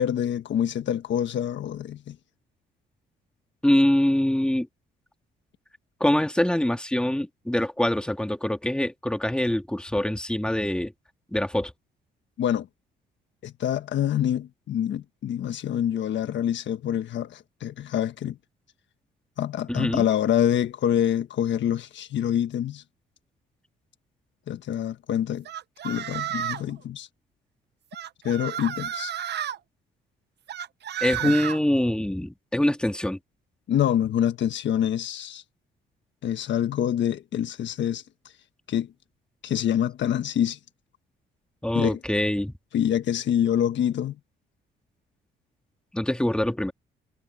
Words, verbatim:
de cómo hice tal cosa o de... Mm, ¿cómo es la animación de los cuadros? O sea, cuando coloques, colocas el cursor encima de, de la foto. Bueno, esta ani- ni- animación yo la realicé por el Ja- eh, JavaScript. A, a- a- a Ujú. la hora de co- coger los hero items, ya te vas a dar cuenta que yo le pago como hero items. Hero items. Es un, es una extensión. No, no es una extensión, es, es algo de el C S S que, que se llama Tanansisi. Ok. Ya que si yo lo quito, No tienes que guardarlo primero.